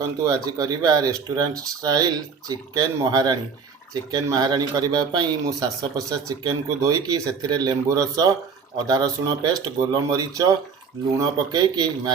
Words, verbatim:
ଦେଖନ୍ତୁ ଆଜି କରିବା ରେଷ୍ଟୁରାଣ୍ଟ ଷ୍ଟାଇଲ ଚିକେନ ମହାରାଣୀ। ଚିକେନ ମହାରାଣୀ କରିବା ପାଇଁ ମୁଁ ସାତଶହ ପଚାଶ ଚିକେନକୁ ଧୋଇକି ସେଥିରେ ଲେମ୍ବୁ ରସ, ଅଦା ରସୁଣ ପେଷ୍ଟ, ଗୋଲମରିଚ, ଲୁଣ ପକେଇକି